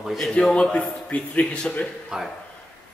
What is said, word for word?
এতিয়াও মই পিতৃ হিচাপে হয়